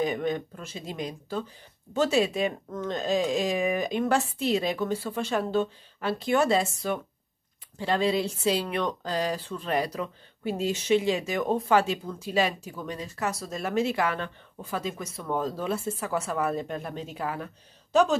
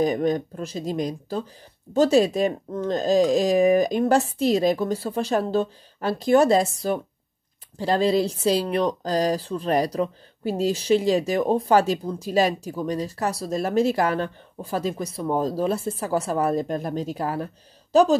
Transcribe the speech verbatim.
eh, procedimento, potete eh, imbastire, come sto facendo anch'io adesso, per avere il segno eh, sul retro. Quindi scegliete o fate i punti lenti come nel caso dell'americana o fate in questo modo. La stessa cosa vale per l'americana. Dopo